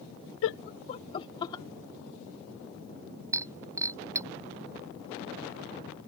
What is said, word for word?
(no speech)